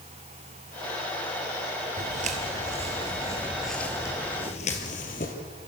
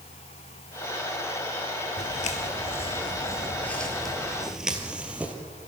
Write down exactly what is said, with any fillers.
(no speech)